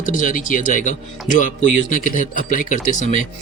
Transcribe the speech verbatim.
पत्र जारी किया जाएगा जो आपको योजना के तहत अप्लाई करते समय